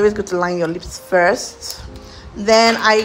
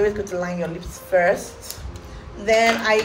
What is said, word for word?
Always going to line your lips first. Then I